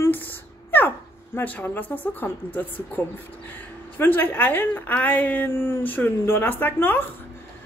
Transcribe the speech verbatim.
Und ja, mal schauen, was noch so kommt in der Zukunft. Ich wünsche euch allen einen schönen Donnerstag noch.